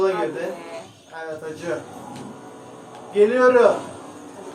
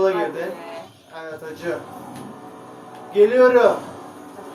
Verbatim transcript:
girdi. Evet hacı. Geliyorum.